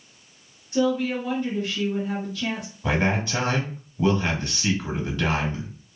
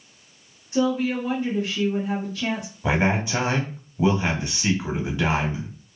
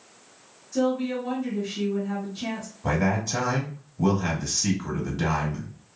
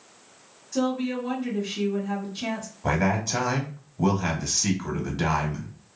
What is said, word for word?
Sylvia wondered if she would have a chance. By that time, we'll have the secret of the diamond.